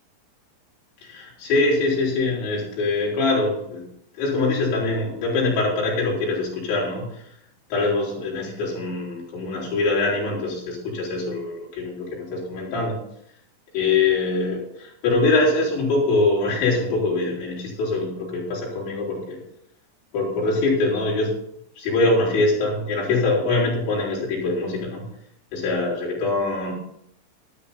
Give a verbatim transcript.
Sí, sí, sí, sí, este, claro, es como dices también, depende para, para qué lo quieres escuchar, ¿no? Tal vez vos necesitas un, como una subida de ánimo, entonces escuchas eso, lo que, lo que me estás comentando. Eh, pero mira, es, es un poco, es un poco bien, bien chistoso lo que pasa conmigo porque, por, por decirte, ¿no? Yo si voy a una fiesta, y en la fiesta obviamente ponen este tipo de música, ¿no? O sea, reggaetón,